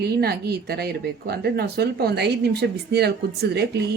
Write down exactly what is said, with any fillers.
ಕ್ಲೀನಾಗಿ ಈ ಥರ ಇರಬೇಕು. ಅಂದರೆ ನಾವು ಸ್ವಲ್ಪ ಒಂದು ಐದು ನಿಮಿಷ ಬಿಸಿನೀರಲ್ಲಿ ಕುದಿಸಿದ್ರೆ ಕ್ಲೀನ್